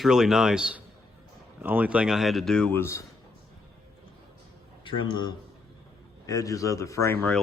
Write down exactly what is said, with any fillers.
It's really nice. The only thing I had to do was trim the edges of the frame rail